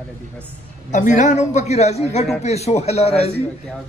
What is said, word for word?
दिवस अमीरान उम पकी राजी घटू पेशो हला राजी।